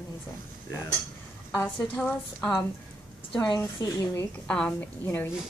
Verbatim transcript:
Amazing. Yeah. Uh, so tell us, um, during C E Week, um, you know, you